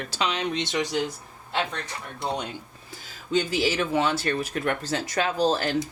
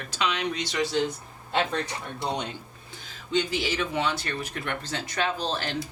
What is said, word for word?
time, resources, efforts are going. We have the Eight of Wands here, which could represent travel and